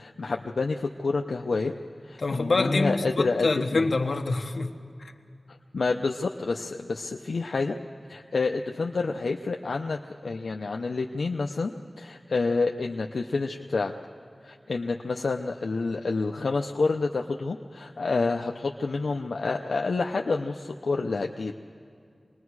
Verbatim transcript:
محبباني في الكورة كهواية طب خد إن بالك دي أنا قادر مواصفات أأدي فيها. ديفندر برضه. ما بالظبط، بس بس في حاجة. آه، الديفندر هيفرق عنك، آه، يعني عن الاتنين مثلا. آه، إنك الفينش بتاعك، انك مثلا ال- الخمس كور اللي تاخدهم، آه، هتحط منهم أ- اقل حاجه نص الكور اللي هتجيب.